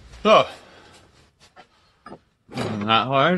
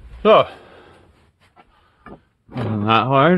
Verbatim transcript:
So, isn't that hard?